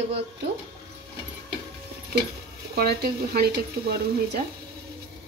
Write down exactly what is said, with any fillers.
দেবো একটু কড়াইটা একটু হাঁড়িটা একটু গরম হয়ে যাক।